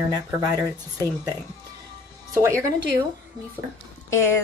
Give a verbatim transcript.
internet provider, it's the same thing. So what you're gonna do, let me flip, is